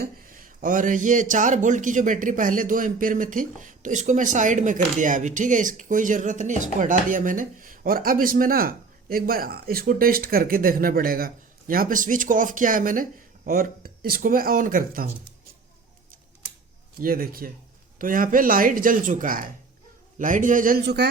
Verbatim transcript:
और ये चार वोल्ट की जो बैटरी पहले दो एम्पियर में थी तो इसको मैं साइड में कर दिया अभी, ठीक है, इसकी कोई ज़रूरत नहीं, इसको हटा दिया मैंने। और अब इसमें ना एक बार इसको टेस्ट करके देखना पड़ेगा। यहाँ पे स्विच को ऑफ किया है मैंने और इसको मैं ऑन करता हूँ, ये देखिए, तो यहाँ पे लाइट जल चुका है, लाइट जो है जल चुका है।